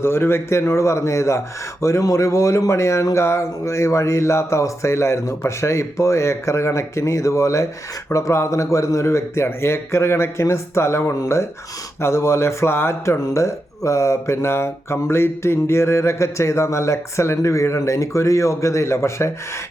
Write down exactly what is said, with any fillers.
ഒരു വ്യക്തി എന്നോട് പറഞ്ഞു ഇതാ, ഒരു മുറി പോലും പണിയാൻ വഴിയില്ലാത്ത അവസ്ഥയിലായിരുന്നു. പക്ഷേ ഇപ്പോൾ ഏക്കർ കണക്കിന് ഇതുപോലെ ഇവിടെ പ്രാർത്ഥനയ്ക്ക് വരുന്ന ഒരു വ്യക്തിയാണ്. ഏക്കർ കണക്കിന് സ്ഥലമുണ്ട്, അതുപോലെ ഫ്ലാറ്റ് ഉണ്ട്, പിന്നെ കംപ്ലീറ്റ് ഇൻറ്റീരിയറൊക്കെ ചെയ്ത നല്ല എക്സലൻ്റ് വീടുണ്ട്. എനിക്കൊരു യോഗ്യതയില്ല, പക്ഷേ